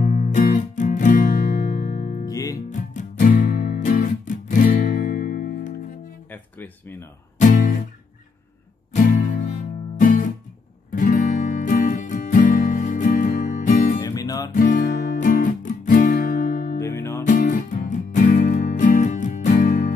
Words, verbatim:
G, F crisp minor. A minor, B minor,